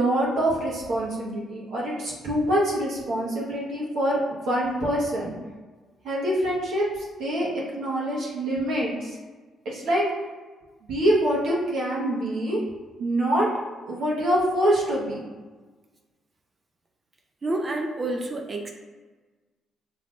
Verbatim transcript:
lot of responsibility, or it's too much responsibility for one person. Healthy friendships, they acknowledge limits. It's like, be what you can be, not what you are forced to be. You know, and also